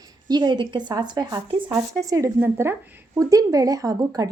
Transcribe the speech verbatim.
ಈಗ ಇದಕ್ಕೆ ಸಾಸಿವೆ ಹಾಕಿ ಸಾಸಿವೆ ಸಿಡಿದ ನಂತರ ಉದ್ದಿನಬೇಳೆ ಹಾಗೂ ಕಡಲೆ